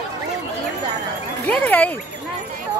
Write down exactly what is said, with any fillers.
गिर गई।